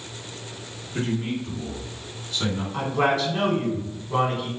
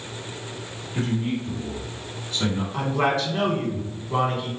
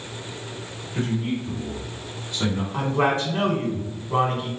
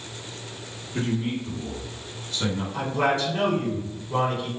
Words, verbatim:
Did you meet the boy? Say nothing. I'm glad to know you, Ronicky